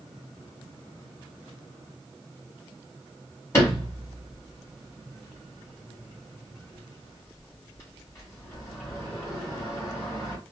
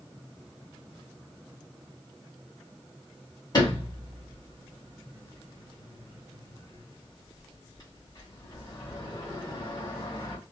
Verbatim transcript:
(no speech)